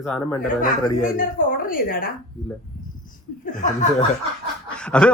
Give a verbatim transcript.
സാധനം വേണ്ട റെഡി ആയി ഇല്ല